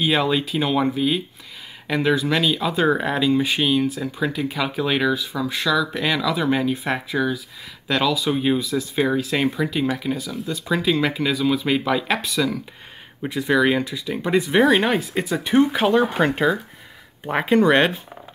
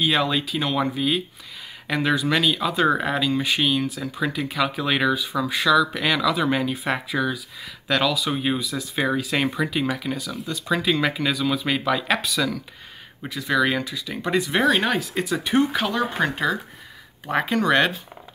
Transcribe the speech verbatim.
E L eighteen oh one V. And there's many other adding machines and printing calculators from Sharp and other manufacturers that also use this very same printing mechanism. This printing mechanism was made by Epson, which is very interesting. But it's very nice. It's a two-color printer, black and red.